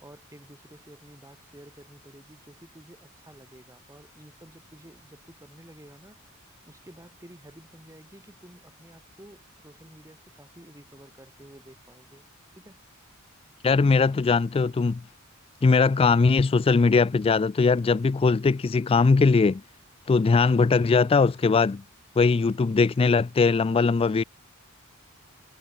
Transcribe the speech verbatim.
और एक दूसरे से अपनी बात शेयर करनी पड़ेगी जो कि तुझे अच्छा लगेगा। और ये सब जब तुझे जब तू करने लगेगा ना, उसके बाद तेरी हैबिट बन जाएगी कि तुम अपने आप को सोशल मीडिया से काफ़ी रिकवर करते हुए देख पाओगे। ठीक है। यार मेरा तो जानते हो तुम कि मेरा काम ही है सोशल मीडिया पे ज्यादा, तो यार जब भी खोलते किसी काम के लिए तो ध्यान भटक जाता है, उसके बाद वही यूट्यूब देखने लगते हैं, लंबा लंबा